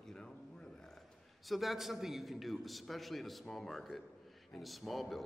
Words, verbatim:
you know, more of that. So that's something you can do, especially in a small market, in a small building.